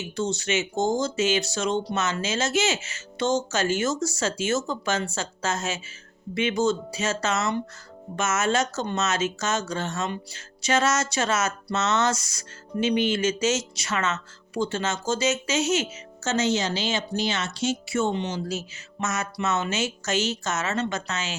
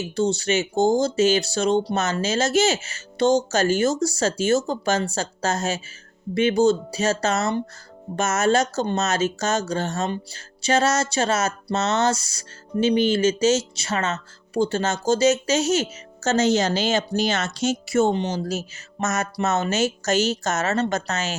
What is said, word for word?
एक दूसरे को देव स्वरूप मानने लगे तो कलयुग सतयुग बन सकता है। विबुध्यताम बालक मारिका ग्रहम चराचरात्मास निमीलिते क्षणा। पूतना को देखते ही कन्हैया ने अपनी आंखें क्यों मूंद ली? महात्माओं ने कई कारण बताए